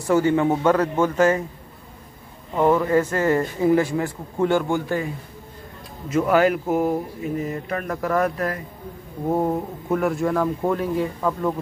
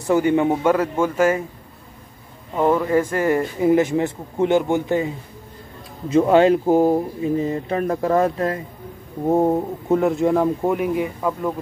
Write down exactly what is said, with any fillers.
Saudi में मुबर्रिद बोलता है और ऐसे इंग्लिश में इसको कूलर बोलते हैं। जो ऑयल को इन्हें ठंडा कराता है वो कूलर जो है ना हम खोलेंगे, आप लोग